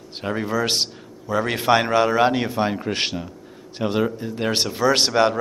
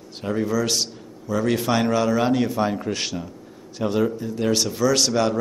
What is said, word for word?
So every verse, wherever you find Radharani, you find Krishna. So there, there's a verse about